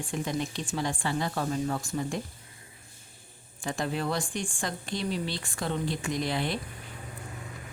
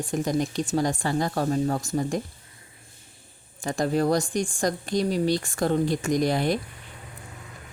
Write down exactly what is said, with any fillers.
असेल तर नक्कीच मला सांगा कमेंट बॉक्समध्ये। तर आता व्यवस्थित सगळी मी मिक्स करून घेतलेली आहे।